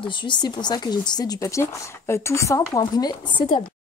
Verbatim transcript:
dessus. C'est pour ça que j'ai utilisé du papier euh, tout fin pour imprimer ces tableaux.